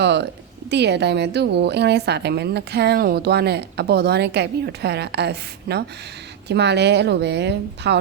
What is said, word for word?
တည့်တဲ့အတိုင်းပဲသူ့ကိုအင်္ဂလိပ်စာအတိုင်းပဲနှခမ်းကိုသွားနဲ့အပေါ်သွားနဲ့ကြိုက်ပြီးတော့ထွက်တာ F เนาะဒီမှာလည်းအဲ့လိုပဲဖောက်